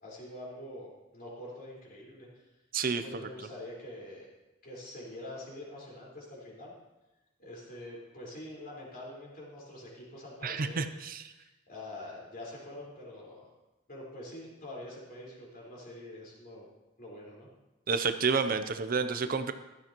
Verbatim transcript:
ha sido algo no corto de increíble. Sí, es Me correcto. gustaría que, que siguiera así de emocionante hasta el final. Este, pues sí, lamentablemente nuestros equipos al parecer ah, ya se fueron, pero, pero pues sí, todavía se puede disfrutar la serie, eso es lo, lo bueno, ¿no? Efectivamente, efectivamente, estoy, comp-